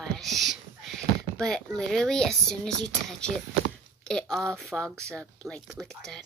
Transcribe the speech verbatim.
gosh. But literally, as soon as you touch it, it all fogs up. Like, look at that.